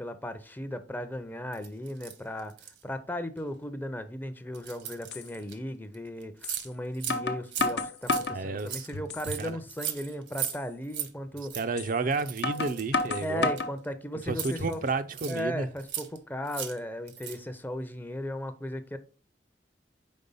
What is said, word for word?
pela partida para ganhar ali, né? Para estar tá ali pelo clube dando a vida. A gente vê os jogos aí da Premier League, vê uma N B A, os playoffs que tá acontecendo. É, também você vê o cara aí cara... dando sangue ali, né? Pra estar tá ali, enquanto... Os caras jogam a vida ali. É, é enquanto aqui você vê o último prato de comida. É, faz pouco caso, é, o interesse é só o dinheiro, é uma coisa que é